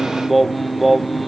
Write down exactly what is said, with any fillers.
bom bom